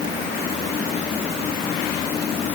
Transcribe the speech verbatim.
(no speech)